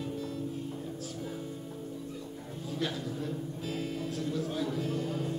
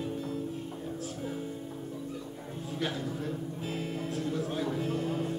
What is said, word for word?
You got in the film?